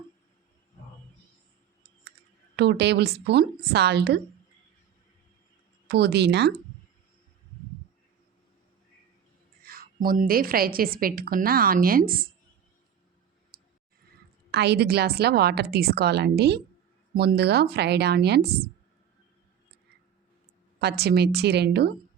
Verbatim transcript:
Two table spoon salt, పుదీనా, ముందే fry చేసి పెట్టుకున్న ఆనియన్స్, ఐదు గ్లాసుల వాటర్ తీసుకోవాలండి. ముందుగా ఫ్రైడ్ ఆనియన్స్, పచ్చిమిర్చి రెండు,